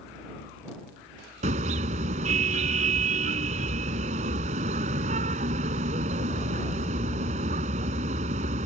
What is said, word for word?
(no speech)